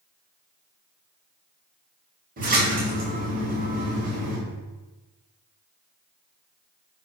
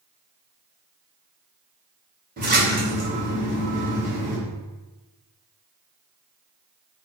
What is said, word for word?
(no speech)